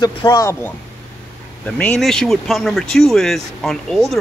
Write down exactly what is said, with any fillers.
The problem, the main issue with pump number two is on older